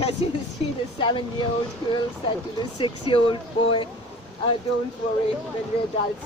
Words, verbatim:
As you see, the seven-year-old girl said to the six-year-old boy, uh, don't worry, when we're adults,